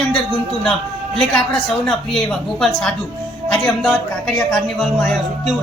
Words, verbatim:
અંદર ગુંતું નામ એટલે કે આપણા સૌના પ્રિય એવા ગોપાલ સાધુ આજે અમદાવાદ કાંકરિયા કાર્નિવલમાં આવ્યા છું. કેવું